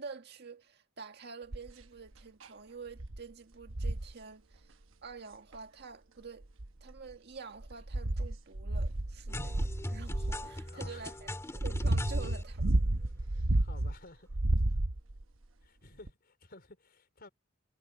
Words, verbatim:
的去打开了编辑部的天窗，因为编辑部这天二氧化碳不对，他们一氧化碳中毒了，是然后他就来打天窗救了他们。好吧，他们他